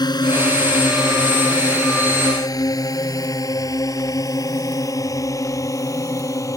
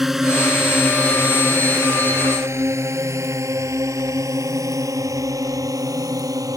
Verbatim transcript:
(no speech)